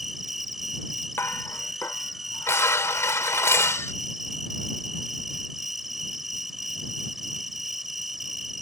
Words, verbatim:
(no speech)